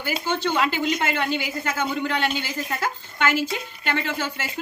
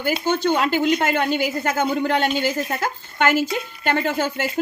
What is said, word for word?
వేసుకోవచ్చు. అంటే ఉల్లిపాయలు అన్నీ వేసేసాక, మురిమిరాలు అన్నీ వేసేసాక పైనుంచి టమాటో సాస్ వేసుకుని